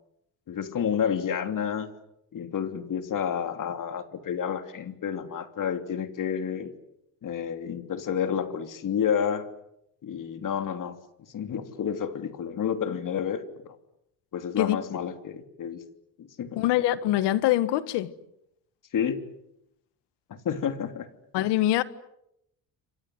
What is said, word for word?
pues es como una villana y entonces empieza a, a atropellar a la gente, la mata y tiene que eh, interceder la policía y no, no, no, es una locura esa película, no lo terminé de ver, pero pues es la ¿Qué más mala que he visto. ¿Una, una llanta de un coche? Sí. Madre mía.